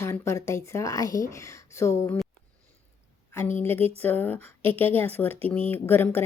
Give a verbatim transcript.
छान परतायचा आहे. सो मी आणि लगेच एका गॅसवरती मी गरम करायला